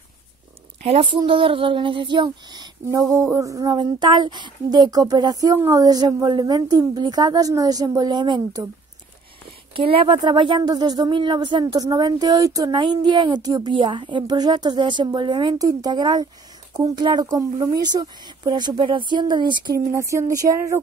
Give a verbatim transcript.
Era fundador da Organización non gubernamental de Cooperación ao Desenvolvemento implicadas no desenvolvemento, que leva traballando desde mil novecentos noventa e oito na India e en Etiopía en proxectos de desenvolvemento integral cun claro compromiso por a superación da discriminación de xénero